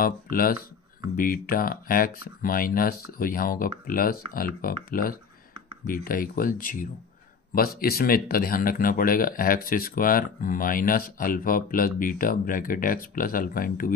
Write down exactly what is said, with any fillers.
Plus beta x minus और यहाँ होगा plus alpha plus beta equal zero. बस इसमें इतना ध्यान रखना पड़ेगा, x square minus alpha plus beta bracket x plus alpha into